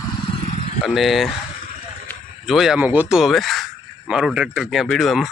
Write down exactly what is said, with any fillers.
અને જોઈએ આમાં ગોતું હવે મારું ટ્રેક્ટર ક્યાં પીડ્યું એમાં.